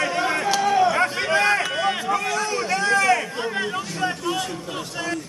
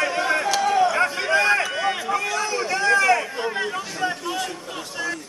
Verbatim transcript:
Gracias.